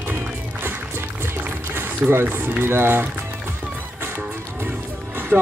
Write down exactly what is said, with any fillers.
수고하셨습니다.